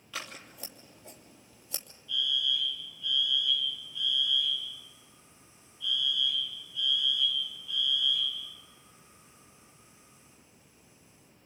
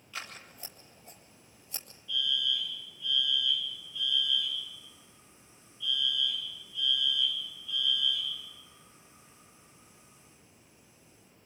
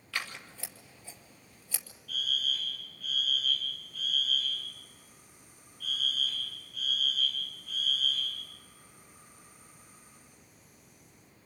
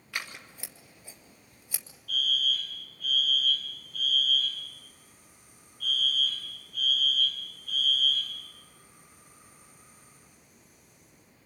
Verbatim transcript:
(no speech)